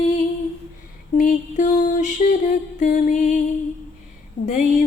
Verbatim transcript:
నిర్దోష రక్తమే దైవ